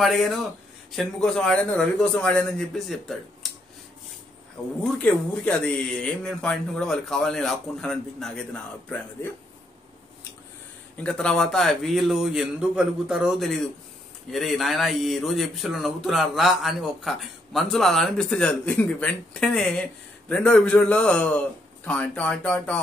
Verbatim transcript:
అడిగాను, షణ్ము కోసం ఆడాను, రవి కోసం ఆడాను అని చెప్పేసి చెప్తాడు. ఊరికే ఊరికే అది ఏం లేని పాయింట్ కూడా వాళ్ళు కావాలని లాక్కుంటున్నారనిపించింది నాకైతే, నా అభిప్రాయం అది. ఇంకా తర్వాత వీళ్ళు ఎందుకు కలుగుతారో తెలీదు. ఎరే నాయన ఈ రోజు ఎపిసోడ్ లో నవ్వుతున్నారా అని ఒక్క మనసులో అలా అనిపిస్తే చాలు, ఇంక వెంటనే రెండో ఎపిసోడ్ లో టాయ్ టాయ్ టాయ్ టాయ్